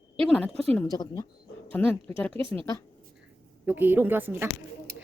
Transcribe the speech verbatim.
일 분 안에 풀 수 있는 문제거든요. 저는 글자를 크게 쓰니까 여기로 옮겨왔습니다.